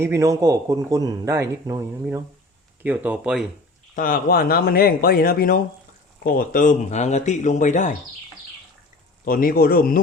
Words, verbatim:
นี่พี่น้องก็คนๆได้นิดหน่อยนะพี่น้องเกี่ยวต่อไปถ้าว่าน้ำมันแห้งไปนะพี่น้องก็เติมหางกะทิลงไปได้ตอนนี้ก็เริ่มนุ่ม